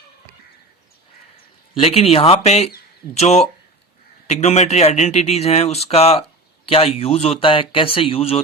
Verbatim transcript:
लेकिन यहाँ पे जो ट्रिग्नोमेट्री आइडेंटिटीज हैं उसका क्या यूज होता है, कैसे यूज होता है